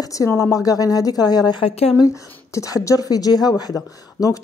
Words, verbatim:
سينو لا مارغارين هذيك راهي رايحه كامل تتحجر في جهه واحده. دونك